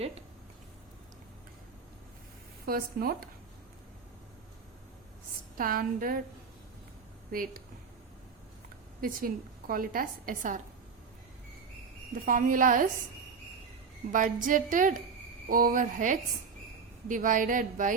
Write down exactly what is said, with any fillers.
First note, standard rate, which we call it as S R. The formula is budgeted overheads divided by